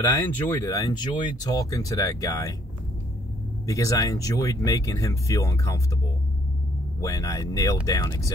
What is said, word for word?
But I enjoyed it. I enjoyed talking to that guy because I enjoyed making him feel uncomfortable when I nailed down exactly